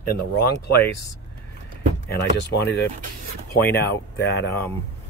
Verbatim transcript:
in the wrong place. And I just wanted to point out that um,